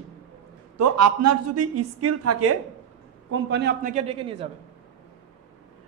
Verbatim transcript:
তো আপনার যদি স্কিল থাকে কোম্পানি আপনাকে ডেকে নিয়ে যাবে।